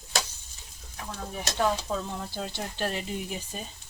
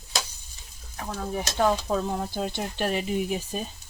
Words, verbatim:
এখন আমি গ্যাসটা অফ করবো। আমার চরচড়িটা রেডি হয়ে গেছে।